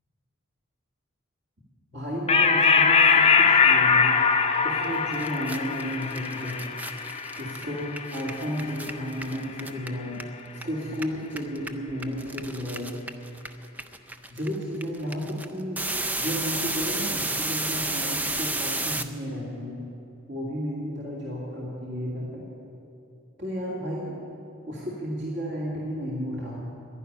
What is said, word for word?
भाई मैंने इंसान सब कुछ किया है, उसने जो मांगा मैंने उसे दिया। उसको आईफोन की दुकान मैंने से दिलवाया, उसको स्कूल की चलेगी मैंने से दिलवाई। जो चीज़ें यहाँ तक कि जो उनकी जो है ना एजुकेशन के ऑप्शंस में रहती हैं, वो भी मेरी तरह जॉब करती है इधर पे। तो यार भाई उससे पीजी का रेंट भी नहीं उठा।